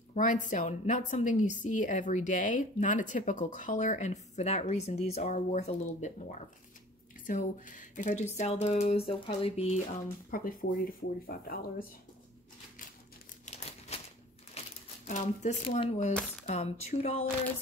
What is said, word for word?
Rhinestone, not something you see every day, not a typical color, and for that reason, these are worth a little bit more. So if I do sell those, they'll probably be um, probably forty to forty-five dollars. Um, this one was um, two dollars.